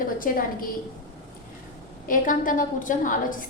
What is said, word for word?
వచ్చేదానికి ఏకాంతంగా కూర్చొని ఆలోచిస్తాను.